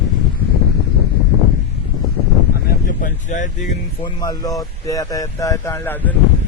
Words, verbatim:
आम्ही आमच्या पंचायतीन फोन मारलो, ते आता येता येता आणि अजून